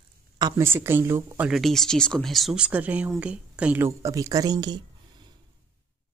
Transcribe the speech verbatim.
आप में से कई लोग ऑलरेडी इस चीज़ को महसूस कर रहे होंगे, कई लोग अभी करेंगे।